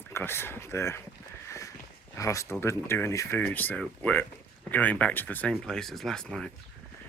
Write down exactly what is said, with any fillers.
because the hostel didn't do any food, so we're going back to the same place as last night,